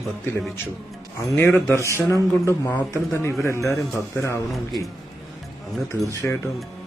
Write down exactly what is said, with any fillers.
ഭക്തി ലഭിച്ചു. അങ്ങയുടെ ദർശനം കൊണ്ട് മാത്രം തന്നെ ഇവരെല്ലാരും ഭക്തരാവണമെങ്കിൽ അങ്ങ് തീർച്ചയായിട്ടും